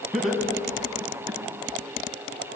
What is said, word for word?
(no speech)